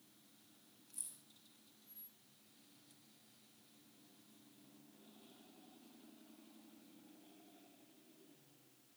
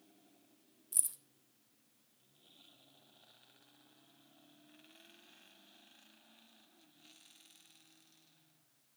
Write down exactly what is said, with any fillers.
(no speech)